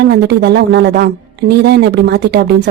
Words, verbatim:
வந்துட்டு இதெல்லாம் உன்னாலதான், நீதான் என்ன இப்படி மாத்திட்ட அப்படின்னு